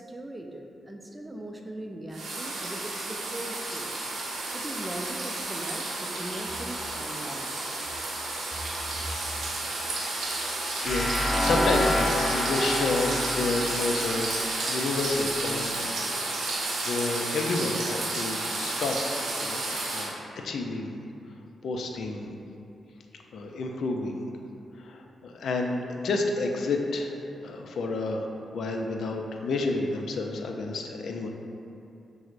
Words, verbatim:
curated and still emotionally reacting with its controlled state. It is logic that collides with emotions and knowledge. Sometimes this shows there was a universal constant where everyone had to stop uh, achieving, posting, uh, improving, uh, and just exit uh, for a while without measuring themselves against uh, anyone.